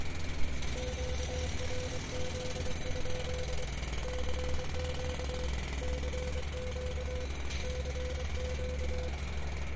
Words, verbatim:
(no speech)